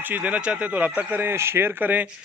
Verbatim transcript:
चीज़ देना चाहते हैं तो रब्ता करें, शेयर करें।